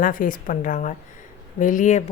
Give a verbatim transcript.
Face பண்ணுறாங்க. வெளியே